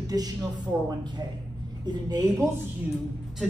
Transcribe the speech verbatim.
Traditional four oh one K. It enables you to